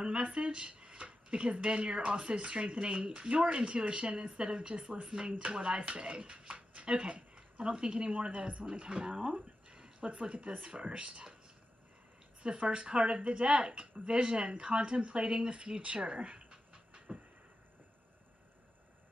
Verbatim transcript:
message, because then you're also strengthening your intuition instead of just listening to what I say. Okay, I don't think any more of those want to come out. Let's look at this first. It's the first card of the deck, Vision, contemplating the future.